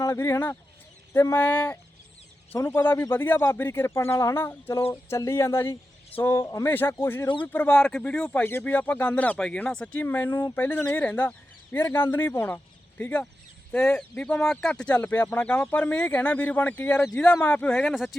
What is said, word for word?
ਨਾਲ ਵੀਰੇ ਹਨਾ। ਤੇ ਮੈਂ ਤੁਹਾਨੂੰ ਪਤਾ ਵੀ ਵਧੀਆ ਬਾਬੇ ਦੀ ਕਿਰਪਾ ਨਾਲ ਹਨਾ ਚਲੋ ਚੱਲੀ ਜਾਂਦਾ ਜੀ। ਸੋ ਹਮੇਸ਼ਾ ਕੋਸ਼ਿਸ਼ ਰਹੂ ਵੀ ਪਰਿਵਾਰਕ ਵੀਡੀਓ ਪਾਈਏ, ਵੀ ਆਪਾਂ ਗੰਦ ਨਾ ਪਾਈਏ ਹਨਾ। ਸੱਚੀ ਮੈਨੂੰ ਪਹਿਲੇ ਦਿਨ ਇਹ ਰਹਿੰਦਾ ਵੀ ਯਾਰ ਗੰਦ ਨਹੀਂ ਪਾਉਣਾ, ਠੀਕ ਆ। ਤੇ ਵੀ ਭਾਵੇਂ ਘੱਟ ਚੱਲ ਪਿਆ ਆਪਣਾ ਕੰਮ, ਪਰ ਮੈਂ ਇਹ ਕਹਿਣਾ ਵੀਰ ਬਣ ਕੇ ਯਾਰ ਜਿਹਦਾ ਮਾਂ ਪਿਓ ਹੈਗਾ ਨਾ ਸੱਚੀ